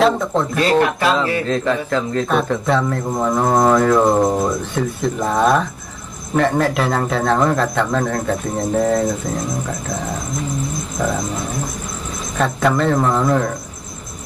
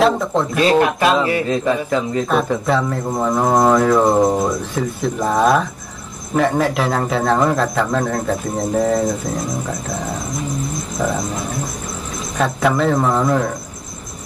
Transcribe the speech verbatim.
kadang teko nggih kadang nggih kadang nggih kadang iku ngono yo silsilah nek nek danyang-danyang ngono kadang nek dadi ngene sing ngono kadang kadang kadang ngono